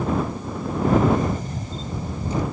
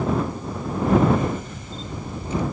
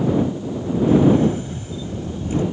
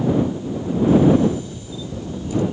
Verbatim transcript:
(no speech)